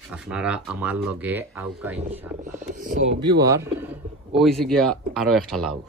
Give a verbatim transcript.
আপনারা আমার লগে আউকা ইনশাআল্লাহ। সো ভিউয়ার ওই যে গিয়া আরো একটা লাউ